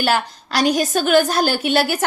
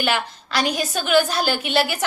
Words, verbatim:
आणि हे सगळं झालं की लगेच